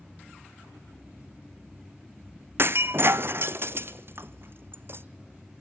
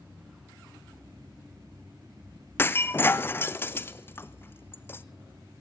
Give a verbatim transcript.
(no speech)